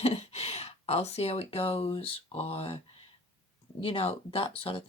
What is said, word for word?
I'll see how it goes, or, you know, that sort of thing.